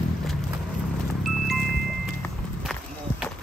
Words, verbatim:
(no speech)